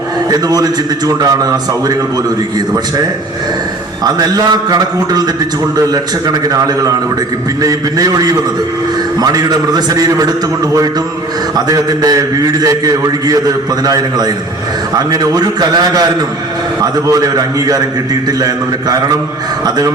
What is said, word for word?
എന്ന് പോലും ചിന്തിച്ചുകൊണ്ടാണ് ആ സൗകര്യങ്ങൾ പോലും ഒരുക്കിയത്. പക്ഷേ അന്ന് എല്ലാ കണക്കുകൂട്ടലും തെറ്റിച്ചുകൊണ്ട് ലക്ഷക്കണക്കിന് ആളുകളാണ് ഇവിടേക്ക് പിന്നെയും പിന്നെയും ഒഴുകി വന്നത്. മണിയുടെ മൃതശരീരം എടുത്തുകൊണ്ടുപോയിട്ടും അദ്ദേഹത്തിന്റെ വീടിലേക്ക് ഒഴുകിയത് പതിനായിരങ്ങളായിരുന്നു. അങ്ങനെ ഒരു കലാകാരനും അതുപോലെ ഒരു അംഗീകാരം കിട്ടിയിട്ടില്ല എന്നതിന് കാരണം അദ്ദേഹം